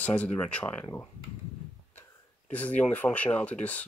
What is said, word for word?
size of the red triangle. This is the only functionality this